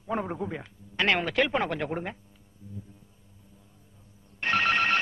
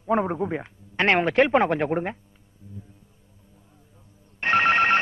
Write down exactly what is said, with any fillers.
போன போட்டு கூப்பிடியா? அண்ணே உங்க செல்போனை கொஞ்சம் கொடுங்க.